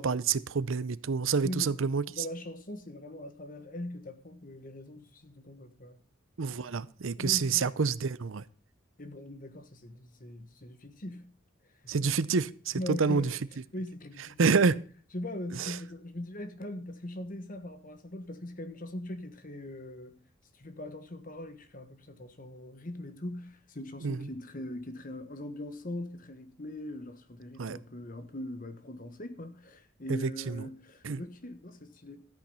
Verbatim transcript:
parler de ses problèmes et tout. On savait tout Oui, simplement qu'il... dans la chanson, c'est vraiment à travers elle que tu apprends que les raisons du suicide de ton pote, quoi. Voilà. Et que Oui, c'est c'est à cause d'elle, en vrai. et bon, donc, d'accord, ça c'est c'est- c'est du fictif. C'est du fictif. C'est Donc, totalement du euh, fictif. oui, c'est que du fictif. Je sais pas, euh, c'est- c'est- je me dis, ouais, tu- quand même, parce que chanter ça par rapport à son pote, parce que c'est quand même une chanson, tu vois, qui est très. Euh, si tu fais pas attention aux paroles et que tu fais un peu plus attention au rythme et tout, c'est une chanson qui est Mhm. très, qui est très ambiançante, qui est très rythmée, genre sur des rythmes un Ouais, peu, un peu ouais, pour danser, quoi. Et effectivement. euh, ok, non, c'est stylé.